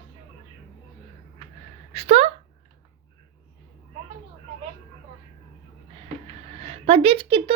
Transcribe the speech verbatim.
Что? Водички тут.